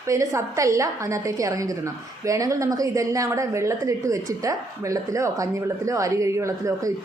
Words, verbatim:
അപ്പോൾ ഇതിൻ്റെ സത്തെല്ലാം അതിനകത്തേക്ക് ഇറങ്ങി കിട്ടണം. വേണമെങ്കിൽ നമുക്ക് ഇതെല്ലാം കൂടെ വെള്ളത്തിലിട്ട് വെച്ചിട്ട് വെള്ളത്തിലോ കഞ്ഞിവെള്ളത്തിലോ അരി കഴുകിയ വെള്ളത്തിലോ ഒക്കെ